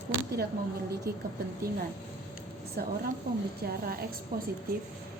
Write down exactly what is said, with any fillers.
pun tidak memiliki kepentingan. Seorang pembicara ekspositif